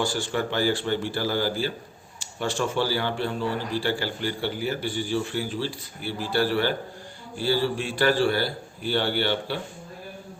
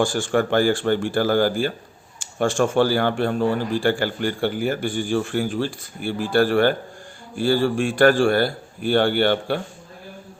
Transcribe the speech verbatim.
Cos square pi x by beta लगा दिया। First of all यहाँ पे हम लोगों ने बीटा कैलकुलेट कर लिया। This is your fringe width. ये बीटा जो है ये जो बीटा जो है ये आ गया आपका